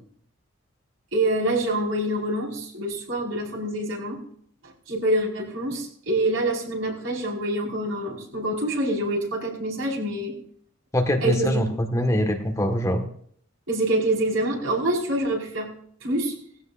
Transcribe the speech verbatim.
Et euh, là, j'ai envoyé une relance le soir de la fin des examens. J'ai pas eu de réponse. Et là, la semaine d'après, j'ai envoyé encore une relance. Donc en tout, je crois que j'ai dû envoyer trois quatre messages, mais Trois, quatre avec messages les... en trois semaines et il répond pas, genre. Mais c'est qu'avec les examens, en vrai, tu vois, j'aurais pu faire plus.